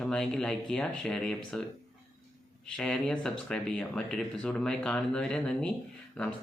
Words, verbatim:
ഇഷ്ടമായെങ്കിൽ ലൈക്ക് ചെയ്യുക, ഷെയർ ചെയ്യുക ഷെയർ ചെയ്യുക സബ്സ്ക്രൈബ് ചെയ്യുക. മറ്റൊരു എപ്പിസോഡുമായി കാണുന്നവരെ നന്ദി, നമസ്കാരം.